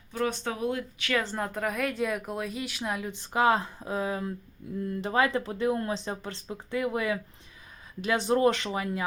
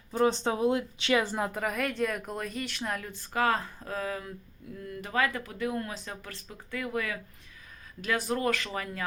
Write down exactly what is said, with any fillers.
Просто величезна трагедія, екологічна, людська. Давайте подивимося перспективи для зрошування.